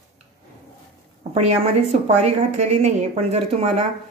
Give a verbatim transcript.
आपण यामध्ये सुपारी घातलेली नाही आहे, पण जर तुम्हाला